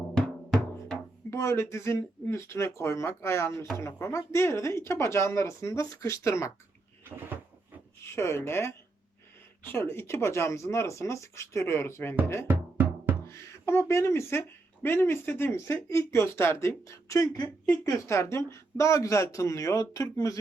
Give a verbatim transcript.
böyle dizinin üstüne koymak, ayağının üstüne koymak. Diğeri de iki bacağın arasında sıkıştırmak. Şöyle, şöyle iki bacağımızın arasına sıkıştırıyoruz vendiri. Ama benim ise, benim istediğim ise ilk gösterdiğim. Çünkü ilk gösterdiğim daha güzel tınlıyor. Türk müziği